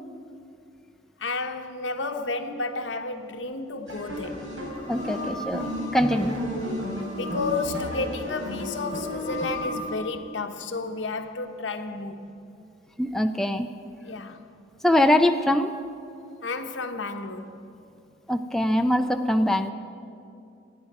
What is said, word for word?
I have never went, but I have a dream to go there. Okay, okay, sure. Continue. Because to getting a visa of Switzerland is very tough, so we have to try more. Okay. Yeah, So where are you from? I am from Bangalore. Okay, I am also from Bangalore.